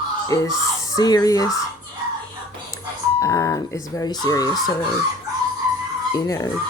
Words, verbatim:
is serious. Um, it's very serious. So, you know,